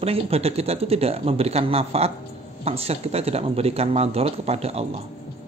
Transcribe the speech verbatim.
Karena ibadah kita itu tidak memberikan manfaat, maksiat kita tidak memberikan madarat kepada Allah.